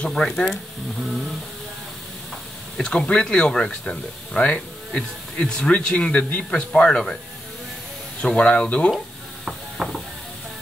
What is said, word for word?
Up right there. Mm-hmm. It's completely overextended, right? It's it's reaching the deepest part of it. So what I'll do